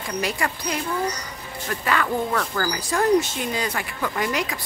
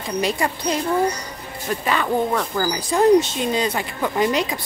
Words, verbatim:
a makeup table, but that will work. Where my sewing machine is, I can put my makeup